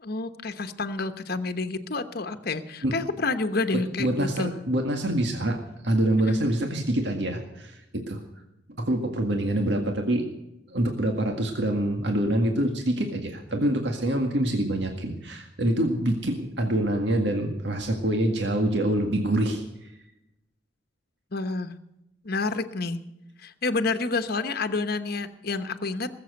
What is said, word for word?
Oh, kayak kasih tanggal ke Camede gitu atau apa ya? Kayak aku pernah juga deh buat kayak buat nastar ngutang. buat nastar bisa, adonan buat nastar bisa tapi sedikit aja gitu. Aku lupa perbandingannya berapa, tapi untuk berapa ratus gram adonan itu sedikit aja, tapi untuk kastengel mungkin bisa dibanyakin, dan itu bikin adonannya dan rasa kuenya jauh-jauh lebih gurih. Wah, menarik nih. Ya benar juga soalnya adonannya yang aku ingat